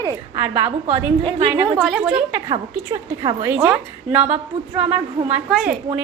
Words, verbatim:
আর বাবু কদিন ধরে বায়না করছে কিছু একটা খাবো কিছু একটা খাবো এই যে নবাব পুত্র আমার ঘুমাচ্ছে।